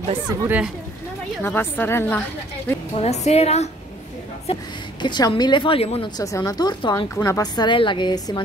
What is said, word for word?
Avessi pure una pastarella. Buonasera. Che c'è un millefoglie, ma non so se è una torta o anche una pastarella che si mangia.